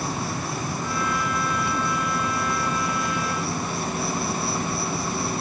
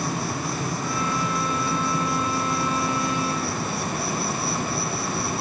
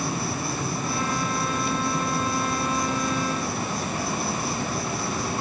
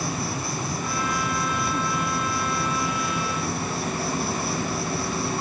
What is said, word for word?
(no speech)